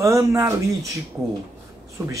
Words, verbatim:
analítico. Substitui